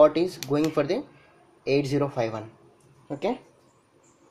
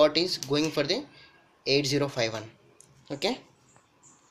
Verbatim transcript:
What is going for the eight zero five one. Okay.